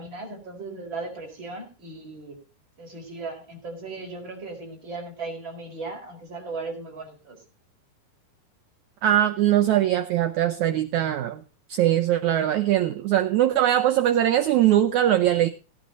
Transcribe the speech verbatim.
entonces les da depresión y se suicidan. Entonces yo creo que definitivamente ahí no me iría, aunque sean lugares muy bonitos. Ah, no sabía, fíjate, hasta ahorita. Sí, eso la verdad es que, o sea, nunca me había puesto a pensar en eso y nunca lo había leído.